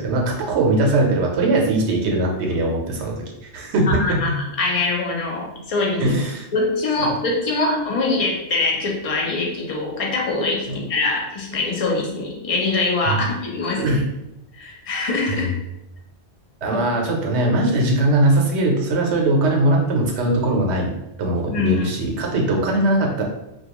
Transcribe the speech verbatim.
まあ、片方満たされてれば、とりあえず生きていけるなっていうふうに思って、その時。ああ、なるほど。そうですね。どっちも、どっちも無理だったらちょっとあれだけど、片方が生きてたら確かにそうですね。やりがいはありますね。うん。まあ、ちょっとね、マジで時間がなさすぎると、それはそれでお金もらっても使うところがないともうん。言えるし、かといってお金がなかった